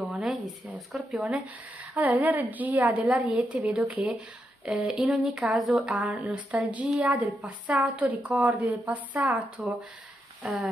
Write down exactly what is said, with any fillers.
di Sirene Scorpione. Allora, l'energia dell'Ariete vedo che eh, in ogni caso ha nostalgia del passato, ricordi del passato, eh,